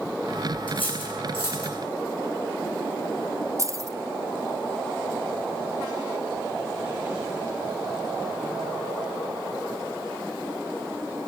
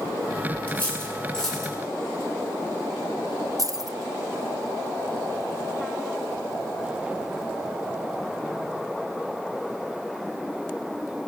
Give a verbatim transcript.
(no speech)